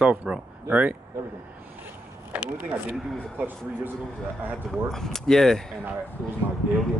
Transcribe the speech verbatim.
stuff, bro. Yeah, right? Everything. The only thing I didn't do with the clutch three years ago was that I had to work. Yeah. And I, it was my daily